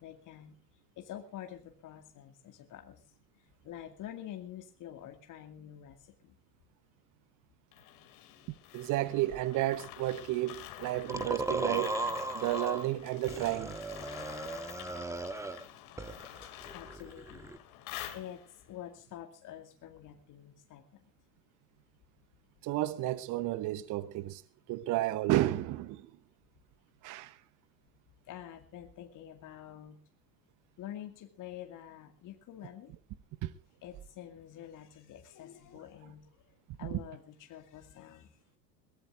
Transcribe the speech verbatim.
They can. It's all part of the process, I suppose. Like learning a new skill or trying a new recipe. Exactly, and that's what keeps life interesting, right? The learning and the trying. Absolutely. It's what stops us from getting stagnant. So, what's next on your list of things to try or learn? I've been thinking about learning to play the ukulele. It seems relatively accessible and I love the cheerful sound.